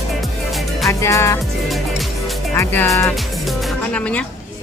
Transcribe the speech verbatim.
ada ada apa namanya